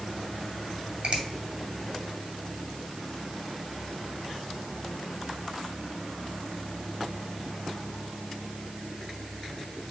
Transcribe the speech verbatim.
(no speech)